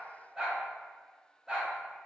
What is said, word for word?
(no speech)